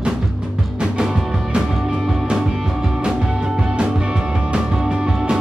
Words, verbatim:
(no speech)